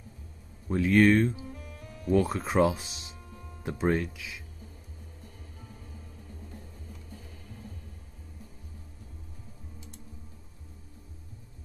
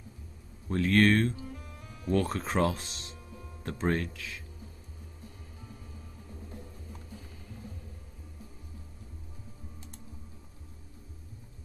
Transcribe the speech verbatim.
Will you walk across the bridge?